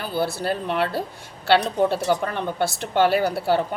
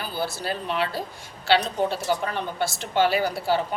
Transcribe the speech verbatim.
Original மாடு கண்ணு போட்டதுக்கப்புறம் நம்ம ஃபஸ்ட்டு பாலே வந்து கறப்போம்.